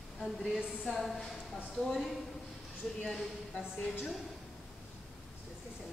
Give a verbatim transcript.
Andressa Pastori, Juliane Baceggio, estou esquecendo,